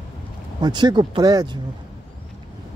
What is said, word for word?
O antigo prédio